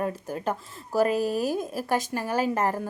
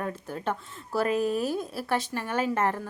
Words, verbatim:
എടുത്തു കേട്ടോ. കുറേ കഷ്ണങ്ങൾ ഉണ്ടായിരുന്നു